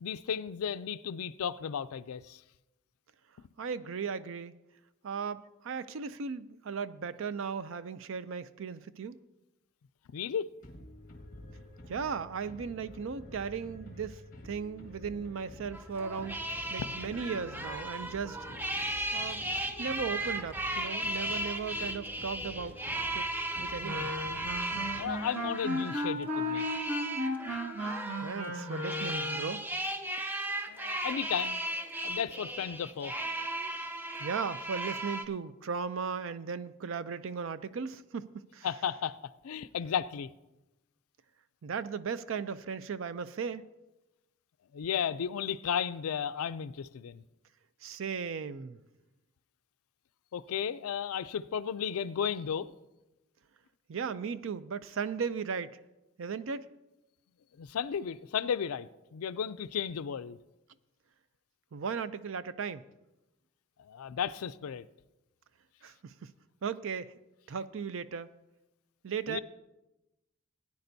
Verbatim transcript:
These things uh, need to be talked about, I guess. I agree, I agree. Uh, I actually feel a lot better now having shared my experience with you. Really? Yeah, I've been like, you know, carrying this thing within myself for around like many years now and just uh, never opened up, you know, never, never kind of talked about it with anyone. Uh, I'm honored you shared it with me. Thanks for listening, bro. Anytime. That's what friends are for. Yeah, for listening to trauma and then collaborating on articles. Exactly. That's the best kind of friendship, I must say. Yeah, the only kind uh, I'm interested in. Same. Okay, uh, I should probably get going though. Yeah, me too. But Sunday we write, isn't it? Sunday, we, Sunday we write. We are going to change the world. One article at a time. Uh, that's the spirit. Okay, talk to you later. Later.